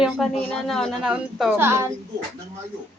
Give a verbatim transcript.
Yung kanina na, na nauntog. Saan?